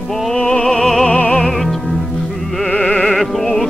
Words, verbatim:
Bald schläft